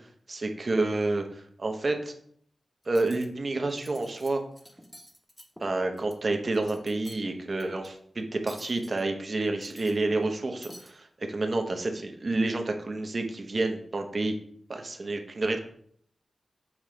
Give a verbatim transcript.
C'est qu'en fait, heu, l'immigration en soi, ben, quand tu as été dans un pays et qu'ensuite tu es parti, tu as épuisé les ris les les les ressources et que maintenant tu as cette les gens que tu as colonisés qui viennent dans le pays, bah, ce n'est qu'une ré